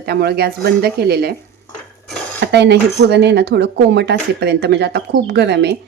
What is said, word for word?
त्यामुळे गॅस बंद केलेला आहे. आता आहे ना हे पुरण आहे ना थोडं कोमट असेपर्यंत, म्हणजे आता खूप गरम आहे